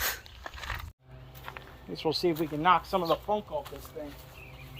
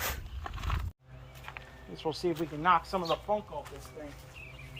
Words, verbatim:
Guess we'll see if we can knock some of the funk off this thing.